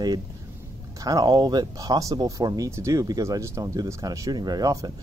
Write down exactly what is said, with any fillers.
made kind of all of it possible for me to do because I just don't do this kind of shooting very often.